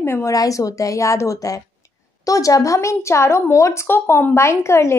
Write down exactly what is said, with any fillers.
Memorise होता है, याद होता है। तो जब हम इन चारों मोड्स को कॉम्बाइन कर ले